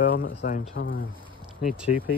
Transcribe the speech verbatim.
Film at the same time. Need two people.